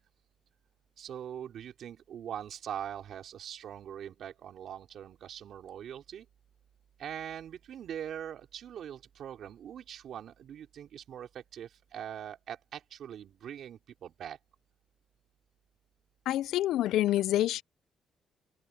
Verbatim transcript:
So, do you think one style has a stronger impact on long-term customer loyalty? And between their two loyalty program, which one do you think is more effective uh, at actually bringing people back? I think modernization